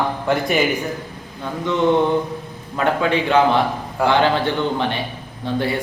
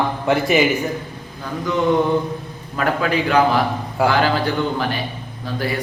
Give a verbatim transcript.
ಪರಿಚಯ ಹೇಳಿ ಸರ್. ನಂದು ಮಡಪಡಿ ಗ್ರಾಮ, ಕಾರಮಜಲು ಮನೆ. ನಂದು ಹೆಸರು